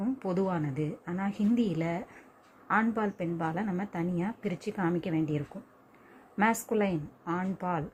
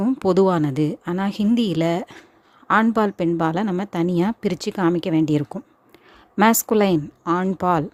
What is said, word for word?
பொதுவானது. ஆனால் ஹிந்தியில் ஆண்பால் பெண்பாலை நம்ம தனியாக பிரித்து காமிக்க வேண்டியிருக்கும். மேஸ்குலைன் ஆண்பால்,